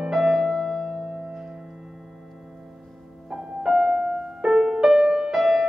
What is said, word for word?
(no speech)